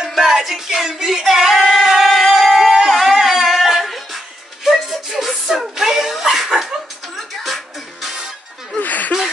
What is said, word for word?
Magic in the air. Looks like you're so real.